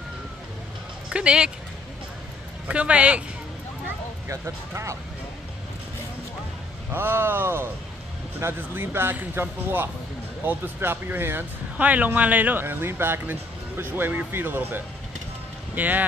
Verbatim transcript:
ขึ้นอีกขึ้นไปอีกอย่าทัชเท้า Oh so now just lean back and jump off hold the strap in your hands ห้อยลงมาเลยลูก and lean back and then push away with your feet a little bit yeah